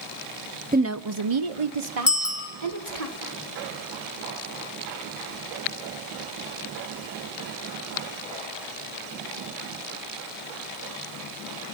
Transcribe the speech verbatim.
The note was immediately dispatched, and it's coming.